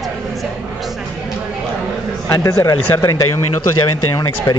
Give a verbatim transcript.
Antes de realizar treinta y un minutos ya ven tener una experiencia.